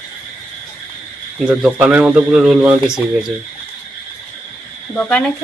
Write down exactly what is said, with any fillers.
দোকানের মতো পুরো রোল বানাতে শিখেছে। দোকানে